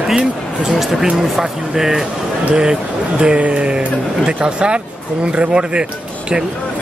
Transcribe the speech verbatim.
Pin, que es un step-in muy fácil de, de, de, de calzar, con un reborde que